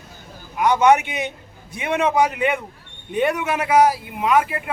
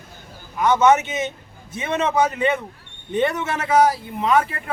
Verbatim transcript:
ఆ వారికి జీవనోపాధి లేదు లేదు కనుక ఈ మార్కెట్